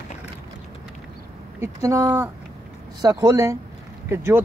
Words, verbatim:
इतना सा खोलें कि जो